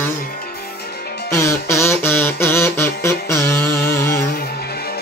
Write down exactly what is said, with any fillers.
(no speech)